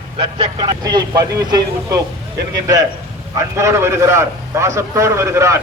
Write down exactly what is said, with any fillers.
லட்சக்கணக்கியை பதிவு செய்து விட்டோம் என்கின்ற அன்போடு வருகிறார், பாசத்தோடு வருகிறார்.